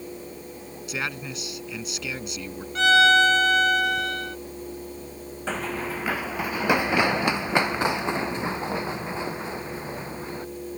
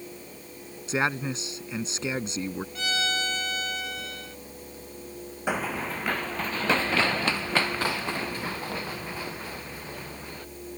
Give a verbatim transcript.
Zadinus and Skaggsy were